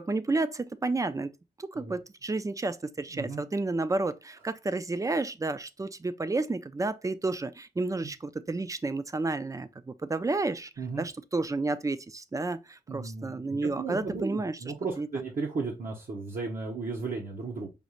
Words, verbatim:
Манипуляция- это понятно. Это, ну, как бы Мгм. это в жизни часто встречается. А Мгм. вот именно наоборот, как ты разделяешь, да, что тебе полезно, и когда ты тоже немножечко вот это личное, эмоциональное как бы подавляешь, да, Мгм. чтоб тоже не ответить, да, просто М, на я неё, а думаю, когда это ты можно, понимаешь, что но что-то просто не когда так. не переходит нас в взаимное уязвление друг другу.